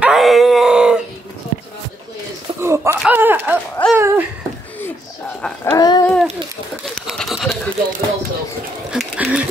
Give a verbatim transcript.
Uh, uh, uh, uh, uh.